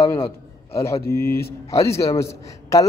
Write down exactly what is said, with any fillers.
الحديث حديث كلام قال